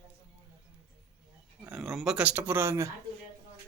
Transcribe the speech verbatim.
ரொம்ப கஷ்டப்படுறாங்க.